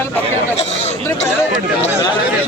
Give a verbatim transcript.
అందరూ